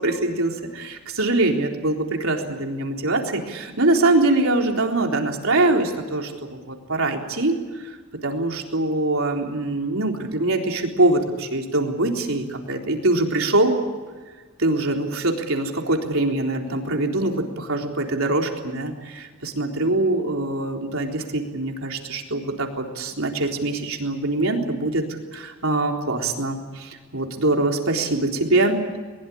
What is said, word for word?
присоединился. К сожалению, это было бы прекрасной для меня мотивацией. Но на самом деле я уже давно, да, настраиваюсь на то, что вот пора идти, потому что, м, ну, как для меня это еще и повод вообще из дома выйти, и какая-то и ты уже пришел, ты уже, ну, все-таки, ну, с какое-то время я, наверное, там проведу, ну, хоть похожу по этой дорожке, да, посмотрю. э, Да, действительно, мне кажется, что вот так вот с- начать с месячного абонемента будет а, классно. Вот здорово, спасибо тебе.